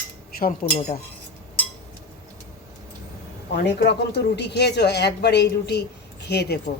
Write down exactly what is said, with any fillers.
সম্পূর্ণটা। অনেক রকম তো রুটি খেয়েছো, একবার এই রুটি খেয়ে দেখো,